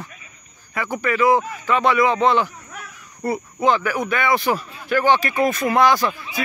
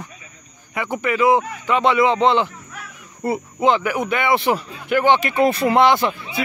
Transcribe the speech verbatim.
Recuperou, trabalhou a bola. O, o, o Delson chegou aqui com o Fumaça.